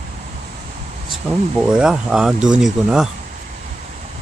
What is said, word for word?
참 뭐야? 아, 눈이구나.